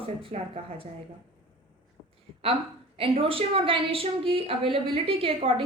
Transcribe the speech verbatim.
Self flower कहा जाएगा। अब एंड्रोशियम और गायनेशियम की अवेलेबिलिटी के अकॉर्डिंग